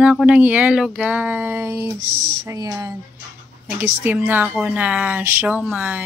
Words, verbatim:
Na ako ng yellow, guys. Ayan. Nag-steam na ako na siomai.